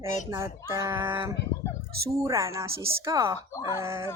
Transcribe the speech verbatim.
et nad äh, suurena siis ka äh,